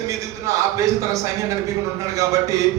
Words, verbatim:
మీద ఆ ప్లేస్ తన సైన్యం నడిపించుకుని ఉన్నాడు కాబట్టి